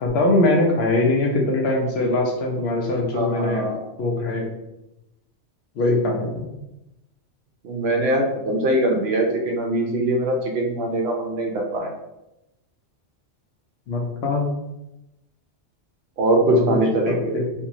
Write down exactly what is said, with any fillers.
बताओ, मैंने खाया ही नहीं है कितने टाइम से। लास्ट टाइम तुम्हारे साथ जो मैंने हाँ, वो खाए, वही खा रहा हूँ। तो मैंने यार खत्म सा ही कर दिया है चिकन अभी, इसीलिए मेरा चिकन खाने का मन नहीं कर रहा है। मत खा। और कुछ तो खाने कुछ चलेंगे।